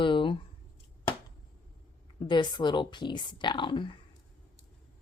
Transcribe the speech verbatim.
glue this little piece down.